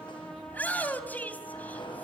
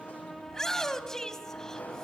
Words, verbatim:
Oh, Jesus!